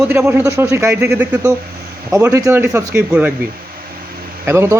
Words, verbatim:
প্রতিটা প্রশ্ন তো সরাসরি গাইড থেকে দেখতে তো অবশ্যই চ্যানেলটি সাবস্ক্রাইব করে রাখবি এবং